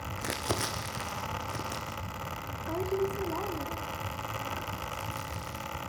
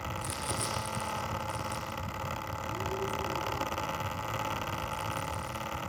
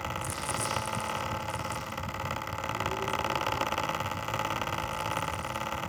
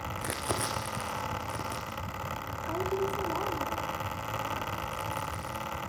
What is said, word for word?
(no speech)